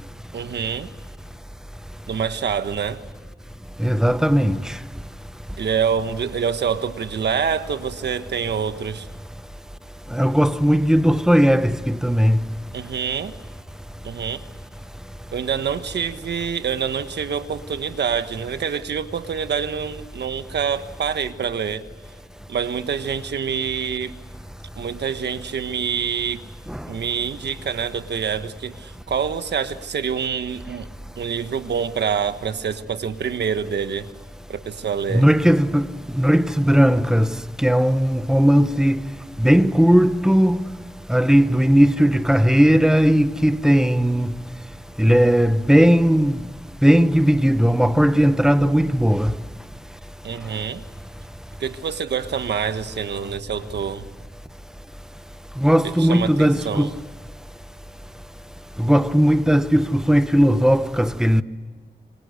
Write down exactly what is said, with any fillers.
Uhum. Do Machado, né? Exatamente. Ele é, um, ele é o seu autor predileto ou você tem outros? Eu gosto muito de Dostoiévski também. Uhum. Uhum. Eu ainda não tive, eu ainda não tive a oportunidade, né? Quer dizer, eu tive a oportunidade e nu- nunca parei para ler. Mas muita gente me, muita gente me, me indica, né, Dostoiévski. Qual você acha que seria um, um, um livro bom para para ser, tipo assim, o primeiro dele para pessoa ler? Noites, Noites Brancas, que é um romance bem curto, ali do início de carreira e que tem. Ele é bem, bem dividido, é uma porta de entrada muito boa. Uhum. O que que você gosta mais assim no- nesse autor? O que Gosto te chama muito das discuss... atenção? Eu gosto muito das discussões filosóficas que ele